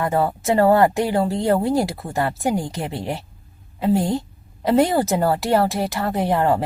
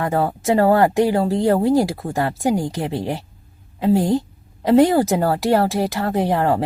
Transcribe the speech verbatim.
တော့ကျွန်တော်ကတေလုံပြီးရဲ့ဝိညာဉ်တစ်ခုသာဖြစ်နေခဲ့ပြီလေအမေအမေကိုကျွန်တော်တယောက်တည်းထားခဲ့ရတော့